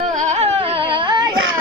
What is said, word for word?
(no speech)